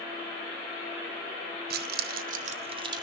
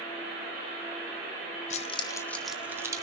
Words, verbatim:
(no speech)